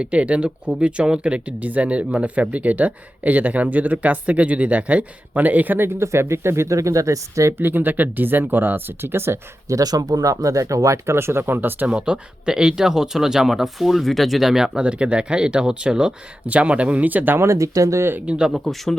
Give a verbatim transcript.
এটা এটা কিন্তু খুবই চমৎকার একটি ডিজাইনের মানে ফ্যাব্রিক। এটা এই যে দেখেন আমি যদি কাছ থেকে যদি দেখাই মানে এখানে কিন্তু ফ্যাব্রিকটার ভিতরে কিন্তু একটা স্টেপলি কিন্তু একটা ডিজাইন করা আছে, ঠিক আছে, যেটা সম্পূর্ণ আপনাদের একটা হোয়াইট কালার সুতা কন্ট্রাস্টের মতো। তো এইটা হচ্ছিল জামাটা, ফুল ভিউটা যদি আমি আপনাদেরকে দেখাই এটা হচ্ছে হলো জামাটা, এবং নিচে দামানের দিকটা কিন্তু আপনার খুব সুন্দর